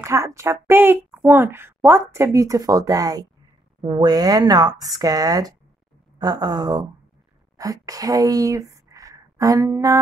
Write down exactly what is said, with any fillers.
catch a big one. What a beautiful day. We're not scared. Uh-oh. A cave. Another